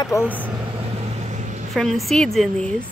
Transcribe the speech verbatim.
apples from the seeds in these.